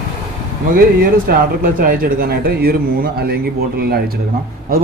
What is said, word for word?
നമുക്ക് ഈ ഒരു സ്റ്റാർട്ടർ ക്ലച്ച് അയച്ചെടുക്കാനായിട്ട് ഈ ഒരു മൂന്ന് അല്ലെങ്കിൽ ബോട്ടിലെല്ലാം അയച്ചെടുക്കണം. അത്